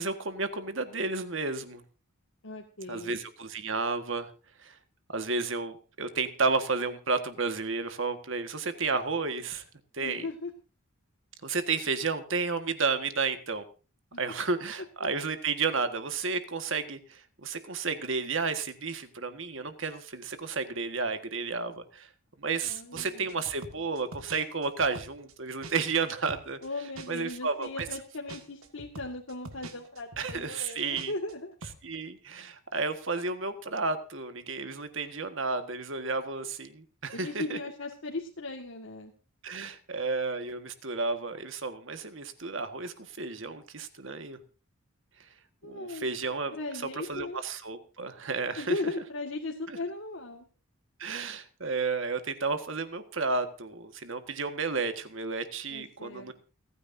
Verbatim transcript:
eu comia a comida deles mesmo. Às Ok. vezes eu cozinhava, às vezes eu eu tentava fazer um prato brasileiro, eu falava pra eles: "Você tem arroz?", "Tem". "Você tem feijão?", "Tenho", "Me dá, me dá então". Aí eu aí eles não entendiam nada. "Você consegue você consegue grelhar esse bife pra mim? Eu não quero fritar, você consegue grelhar?", aí grelhava. "Mas você tem Olha. uma cebola, consegue colocar junto?", eles não entendiam nada, Oh, meu mas eles Deus, falavam: você ia "Mas" praticamente explicando como fazer o prato pra você. Sim, sim. Aí eu fazia o meu prato, ninguém eles não entendiam nada, eles olhavam assim. Eles deviam achar super estranho, né. É, aí eu misturava eles falavam: "Mas você mistura arroz com feijão? Que estranho". O É, feijão é pra só pra fazer uma gente sopa. É. pra gente é super normal. É, eu tentava fazer o meu prato, senão eu pedia omelete, Tá omelete quando não certo.